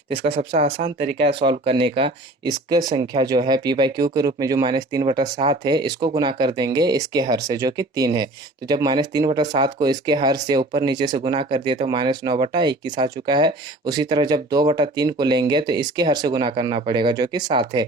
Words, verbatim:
तो इसका सबसे आसान तरीका है सॉल्व करने का, इसका संख्या जो है पी बाई क्यू के रूप में जो माइनस तीन बटा सात है इसको गुना कर देंगे इसके हर से जो कि तीन है। तो जब माइनस तीन बटा सात को इसके हर से ऊपर नीचे से गुना कर दिए तो माइनस नौ बटा इक्कीस आ चुका है। उसी तरह जब दो बटा तीन को लेंगे तो इसके हर से गुना करना पड़ेगा जो कि सात है।